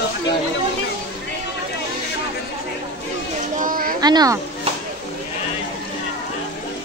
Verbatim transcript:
Ano?